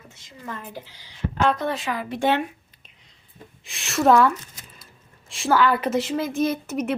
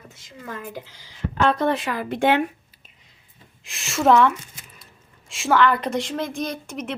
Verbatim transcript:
arkadaşım verdi. Arkadaşlar bir de şuram. Şunu arkadaşım hediye etti. Bir de